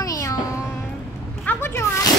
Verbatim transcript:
你哦，啊不准啊！